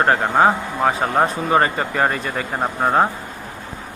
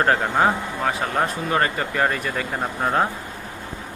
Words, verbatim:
টাকা না, মাশাআল্লাহ সুন্দর একটা পেয়ার। এই যে দেখেন আপনারা